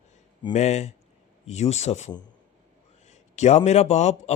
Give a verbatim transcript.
मैं यूसुफ हूँ। क्या मेरा बाप